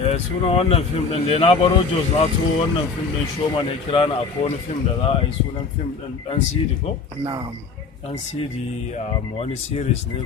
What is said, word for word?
Suna wannan fim din da na baro Jos na to wannan fim din Showman ya kira ni akwai wani fim da za a yi sunan fim din Dan Sidi ko? Na'am. Dan Sidi wani series ne